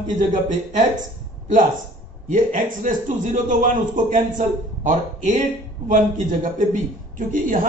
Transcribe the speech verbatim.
की जगह पे x प्लस ये x रेस टू जीरो तो वन, उसको कैंसल, और एट वन की जगह पे b, क्योंकि यहां